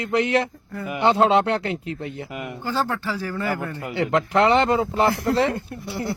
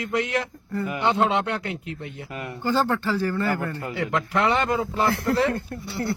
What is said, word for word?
ਪਈ ਆ ਆ ਥੋੜਾ ਪਿਆ ਕੈਂਚੀ ਪਈ ਆ ਕੁਛ ਬੱਠਲ ਜੇ ਬਣਾਏ ਪਏ ਨੇ ਇਹ ਬੱਠਲ ਆ ਫਿਰ ਪਲਾਸਟਿਕ ਦੇ